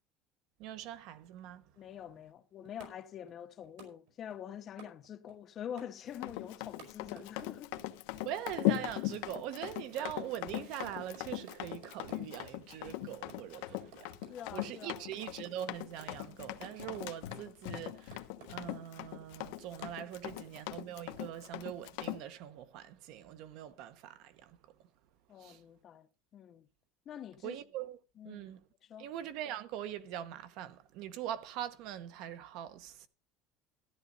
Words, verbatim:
你有生孩子吗？没有没有，我没有孩子也没有宠物。现在我很想养只狗，所以我很羡慕有宠之人。我也很想养只狗，我觉得你这样稳定下来了，确实可以考虑养一只狗或者怎么样。是啊，我是一直一直都很想养狗，但是我自己，嗯、呃，总的来说这几年都没有一个相对稳定的生活环境，我就没有办法养狗。哦，明白。嗯，那你我因为嗯，因为这边养狗也比较麻烦嘛。你住 apartment 还是 house？